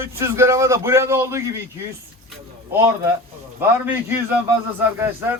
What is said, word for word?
üç yüz grama da buraya da olduğu gibi iki yüz. Orada. Var mı iki yüzden fazlası arkadaşlar?